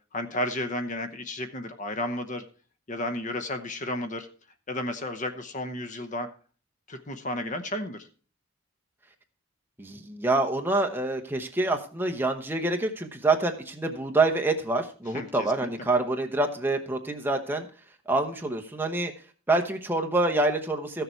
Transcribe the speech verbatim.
Hani, tercih edilen genellikle içecek nedir? Ayran mıdır ya da, hani, yöresel bir şıra mıdır ya da mesela özellikle son yüzyılda Türk mutfağına giren çay mıdır? Ya, ona, eee, keşke aslında yancıya gerek yok çünkü zaten içinde buğday ve et var, nohut da var. Hani, Kesinlikle. karbonhidrat ve protein zaten almış oluyorsun. Hani, belki bir çorba, yayla çorbası